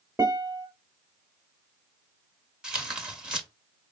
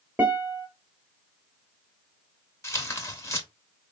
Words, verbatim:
(no speech)